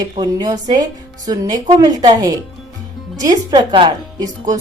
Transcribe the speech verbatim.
पुण्यों से सुनने को मिलता है। जिस प्रकार इसको